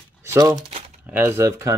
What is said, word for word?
So, as I've kind